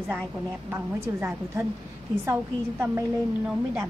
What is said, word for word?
Dài của nẹp bằng với chiều dài của thân thì sau khi chúng ta may lên nó mới đảm